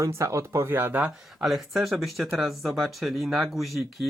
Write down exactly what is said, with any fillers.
końca odpowiada, ale chcę, żebyście teraz zobaczyli na guziki,